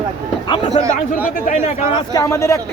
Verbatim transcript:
আমরা স্যার ভাঙচুর করতে চাই না, কারণ আজকে আমাদের একটা